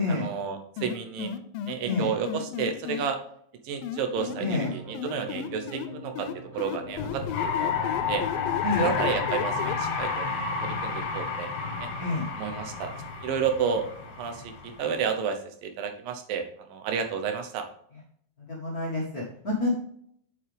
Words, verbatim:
あの睡眠に、ね、影響を及ぼして、それがいちにちを通したエネルギーにどのように影響していくのかっていうところがね、分かってくると思うので、それだったらやっぱりまずはしっかりと取り組んでいこうってね、思いました。いろいろとお話聞いた上でアドバイスしていただきまして、あの、ありがとうございました。とんでもないです。また